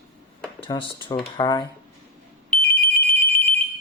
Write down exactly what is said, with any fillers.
Test too high.